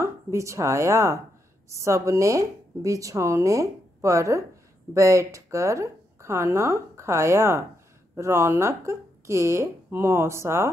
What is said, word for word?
बिछाया। सबने बिछौने पर बैठकर खाना खाया। रौनक के मौसा